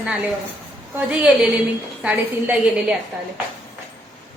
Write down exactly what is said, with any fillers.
आले बाबा. कधी गेलेले मी साडेतीन ला गेलेले, आता आले.